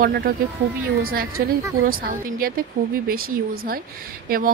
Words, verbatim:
কর্ণাটকে খুবই ইউজ হয়, অ্যাকচুয়ালি পুরো সাউথ ইন্ডিয়াতে খুবই বেশি ইউজ হয় এবং